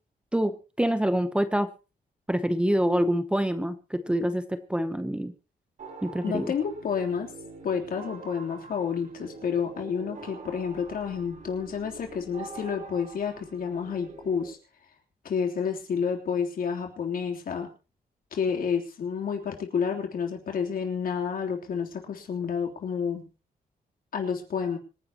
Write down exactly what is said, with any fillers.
¿Tú tienes algún poeta preferido o algún poema que tú digas este poema es mi, mi No preferido? tengo poemas, poetas o poemas favoritos, pero hay uno que, por ejemplo, trabajé en todo un semestre que es un estilo de poesía que se llama haikus, que es el estilo de poesía japonesa, que es muy particular porque no se parece en nada a lo que uno está acostumbrado como a los poemas.